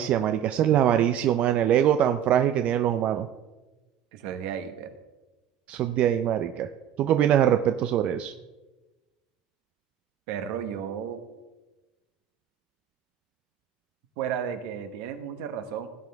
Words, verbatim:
marica. Esa es la avaricia humana, el ego tan frágil que tienen los humanos. Eso es de ahí, ¿verdad? Eso es de ahí, marica. ¿Tú qué opinas al respecto sobre eso? Perro, yo... Fuera de que tienes mucha razón,